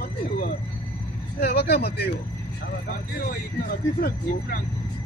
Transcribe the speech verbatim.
Mateo, ah. Baka Mateo. Mateo y Franco.